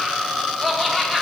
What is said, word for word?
(no speech)